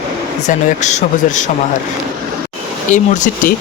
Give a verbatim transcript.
যেন এক সবুজের সমাহার। এই মসজিদটি